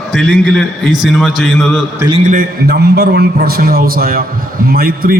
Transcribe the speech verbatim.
തെലുങ്കിൽ ഈ സിനിമ ചെയ്യുന്നത് തെലുങ്കിലെ number one production ഹൗസായ മൈത്രി